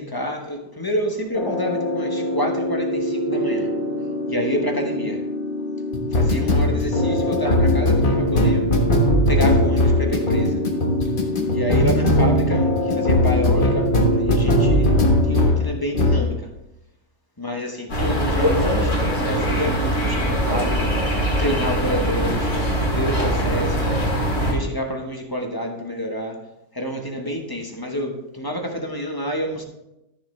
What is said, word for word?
Primeiro eu sempre acordava tipo umas quatro e quarenta e cinco da manhã. E aí eu ia pra academia. Fazia uma hora de exercício, voltava pra casa pra poder pegar o ônibus pra ir pra empresa. E aí lá na fábrica, que fazia baiônica, a gente tinha uma rotina bem dinâmica. Mas assim, tinha uma treinava investigar problemas de qualidade para melhorar. Era uma rotina bem intensa, mas eu tomava café da manhã lá e eu